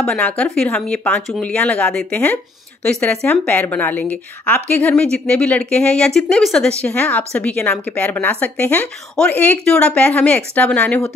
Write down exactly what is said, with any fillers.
बनाकर फिर हम ये पांच उंगलियां लगा देते हैं। तो इस तरह से हम पैर बना लेंगे। आपके घर में जितने भी लड़के हैं या जितने भी सदस्य हैं, आप सभी के नाम के पैर बना सकते हैं। और एक जोड़ा पैर हमें एक्स्ट्रा बनाने होते हैं।